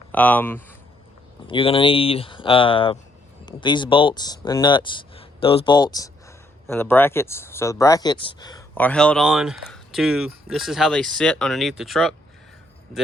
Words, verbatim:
Um, you're gonna need uh, these bolts and nuts, those bolts, and the brackets. So the brackets are held on to, this is how they sit underneath the truck.